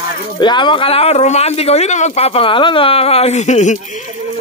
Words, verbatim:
Kaya mo kailangan romantiko yun ang magpapangalan.